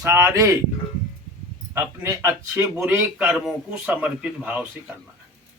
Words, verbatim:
सारे अपने अच्छे बुरे कर्मों को समर्पित भाव से करना है।